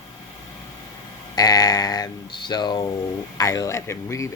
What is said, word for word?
And so I let him read